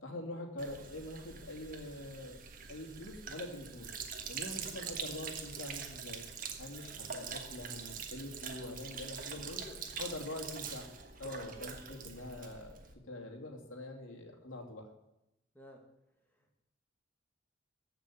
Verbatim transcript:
احنا نروح القاهره ايه بناخد اي اي فلوس ولا تليفون، ونروح نشوف النت أربعة وعشرين ساعه ماشي ازاي، هنفتح الاكل هنستلف وهنعمل اي حاجه دول نقعد أربعة وعشرين ساعه. طبعا الناس شايف انها فكره غريبه، بس انا يعني اقنعت بقى. آه.